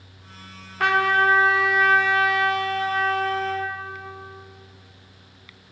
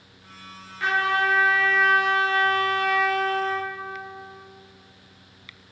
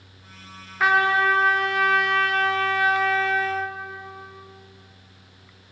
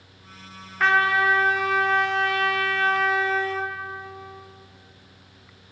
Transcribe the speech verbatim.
(no speech)